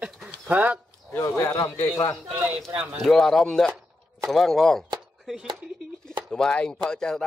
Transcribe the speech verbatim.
phát rồi về rầm kì qua vô là rầm nữa sao vâng không tụi ba anh phở cha